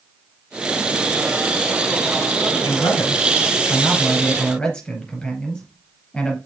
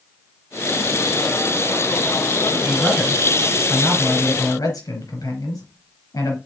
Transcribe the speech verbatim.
His brothers are not well-knit or red-skull companions, and a